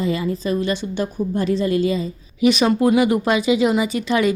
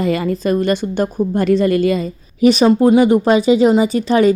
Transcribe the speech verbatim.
आहे आणि चवीला सुद्धा खूप भारी झालेली आहे। ही संपूर्ण दुपारच्या जेवणाची थाळी